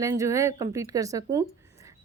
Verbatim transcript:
Line जो है complete कर सकूं।